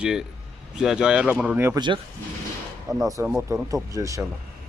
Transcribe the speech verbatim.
Güzelce ayarlamalarını yapacak. Ondan sonra motorunu toplayacağız inşallah.